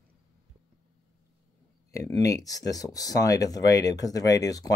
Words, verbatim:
it meets the sort of side of the radio, because the radio is quite